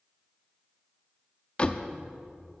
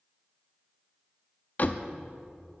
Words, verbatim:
(no speech)